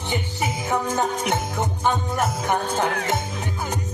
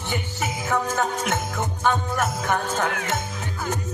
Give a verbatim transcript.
예시하나 내 고알라 가사르간